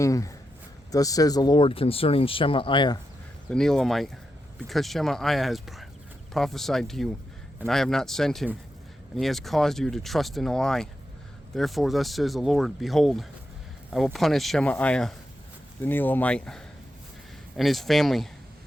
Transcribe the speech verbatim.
Thus says the Lord concerning Shemaiah the Nehelamite, because Shemaiah has prophesied to you, and I have not sent him, and he has caused you to trust in a lie. Therefore thus says the Lord, behold, I will punish Shemaiah the Nehelamite and his family